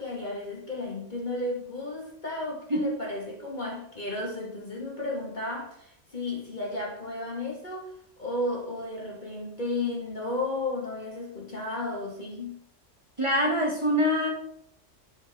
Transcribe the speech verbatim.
que hay a veces que a la gente no le gusta o que le parece como asqueroso. Entonces me preguntaba si, si allá prueban eso o, o de repente no, no habías escuchado o sí. Claro, es una